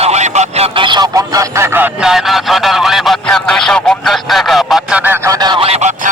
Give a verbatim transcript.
গুলি পাচ্ছেন দুইশো পঞ্চাশ টাকা, চায়না সোয়েটার গুলি পাচ্ছেন দুইশো পঞ্চাশ টাকা, বাচ্চাদের সোয়েটার গুলি পাচ্ছেন